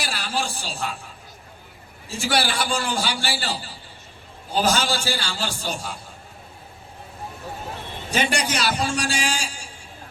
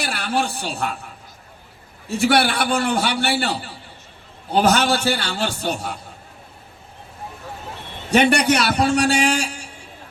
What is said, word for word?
रामर स्वभाव इजगा रावण अभाव नहीं न अभाव अच्छे रामर स्वभाव जेनटा कि आपण माने